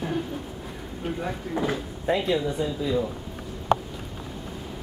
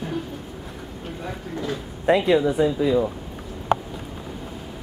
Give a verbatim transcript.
Good luck to you. Thank you. The same to you.